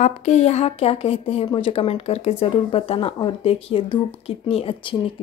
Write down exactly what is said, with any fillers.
आपके यहाँ क्या कहते हैं मुझे कमेंट करके ज़रूर बताना। और देखिए धूप कितनी अच्छी निकली।